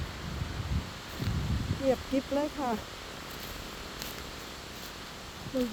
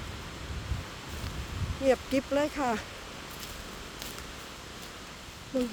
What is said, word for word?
เงียบกิ๊บเลยค่ะ